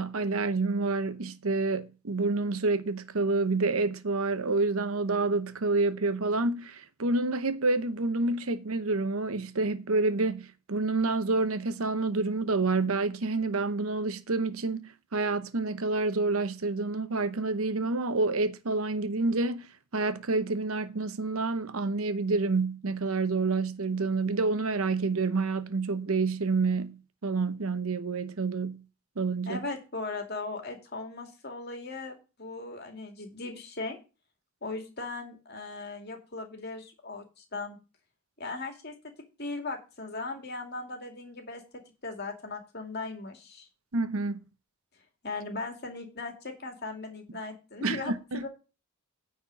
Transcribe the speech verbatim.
alerjim var. İşte burnum sürekli tıkalı. Bir de et var. O yüzden o daha da tıkalı yapıyor falan. Burnumda hep böyle bir burnumu çekme durumu. İşte hep böyle bir burnumdan zor nefes alma durumu da var. Belki hani ben buna alıştığım için hayatımı ne kadar zorlaştırdığının farkında değilim ama o et falan gidince hayat kalitemin artmasından anlayabilirim ne kadar zorlaştırdığını. Bir de onu merak ediyorum. Hayatım çok değişir mi falan filan diye bu eti alı- alınca. Evet, bu arada o et olması olayı bu hani ciddi bir şey. O yüzden e, yapılabilir o açıdan. Yani her şey estetik değil baktığın zaman, bir yandan da dediğin gibi estetik de zaten aklındaymış. Hı hı. Yani ben seni ikna edecekken sen beni ikna ettin. Yaptın.